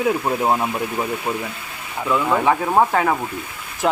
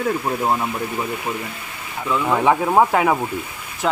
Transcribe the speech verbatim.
এর উপরে দেওয়া নম্বরে যোগাযোগ করবেন। আর লাখের মাছ চায়না পুঁটি।